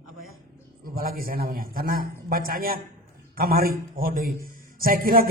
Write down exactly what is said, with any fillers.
Apa ya? Lupa lagi saya namanya. Karena bacanya Kamari. Oh, doi. Saya kira